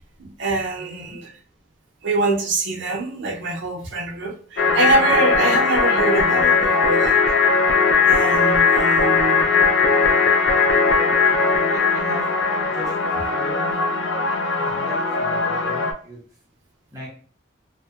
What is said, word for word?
and we went to see them, like my whole friend group. I never, I had never heard of them before that, and um, Yeah, I have just heard uh, like from other youth, like